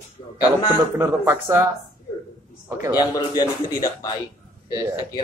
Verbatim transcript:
Kalau benar-benar terpaksa, oke okay lah. Yang berlebihan itu tidak baik. Ya, yeah. Saya kira